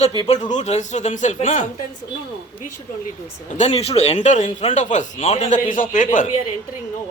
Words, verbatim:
the people to do it, register themselves. But na? Sometimes, no, no, we should only do, sir. Then you should enter in front of us, not we in the piece of paper. When we are entering, no.